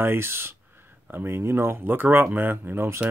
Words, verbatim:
nice. I mean, you know, look her up, man. You know what I'm saying?